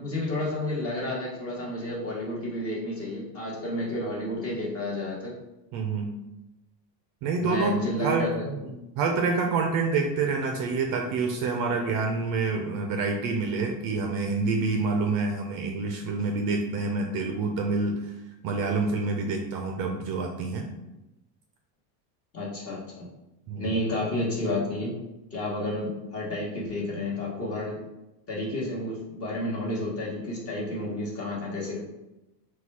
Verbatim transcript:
मुझे भी थोड़ा-सा मुझे लग रहा था कि थोड़ा-सा मुझे अब बॉलीवुड की भी देखनी चाहिए। आजकल मैं केवल हॉलीवुड का ही देख रहा था ज़्यादातर। हुँ, हुँ। नहीं, दोनों मैं मुझे लग हर रहा था हर तरह का कंटेंट देखते रहना चाहिए ताकि उससे हमारा ज्ञान में वैरायटी मिले कि हमें हिंदी भी मालूम है, हमें इंग्लिश फिल्में भी देखते हैं, मैं तेलुगु, तमिल, मलयालम फिल्में भी देखता हूँ डब्ड जो आती हैं। अच्छा, अच्छा। हम्म, नहीं, काफ़ी अच्छी बात है ये कि आप अगर हर टाइप की देख रहे हैं, तो आपको हर तरीके से उस बारे में नॉलेज होता है कि किस टाइप की मूवीज़ कहाँ-कहाँ कैसे